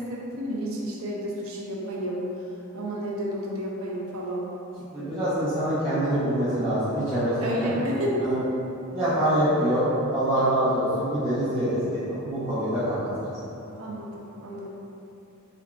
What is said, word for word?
Hiç işte evde sushi yapayım, aman evde noodle yapayım falan. İşte biraz insanın kendini bilmesi lazım. Bir çevresinden Öyle mi? duydukları yapar yapıyor. Allah razı olsun. Gideriz yeriz. E, bu konuyu da kapatırız. Anladım, anladım.